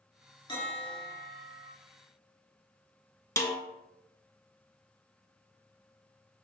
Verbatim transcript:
(no speech)